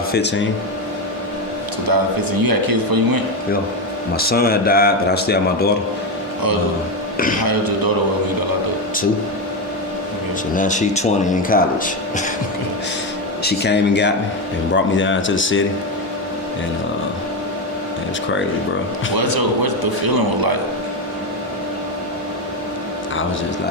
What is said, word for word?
fifteen. two thousand fifteen. You had kids before you went? Yeah. My son had died, but I still have my daughter. Oh, uh, how old your daughter was when you got locked up? Two. Okay. So now she twenty in college. Okay. She came and got me and brought me down to the city. And uh, it was crazy, bro. What's, your, what's the feeling was like? I was just like,